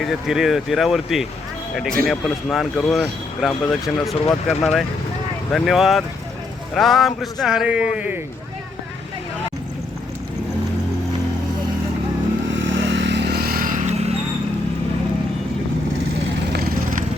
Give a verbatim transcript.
तीर तीरावरती या ठिकाणी आपण स्नान करून ग्रामप्रदक्षिणेला सुरुवात करणार आहे. धन्यवाद. रामकृष्ण हरी.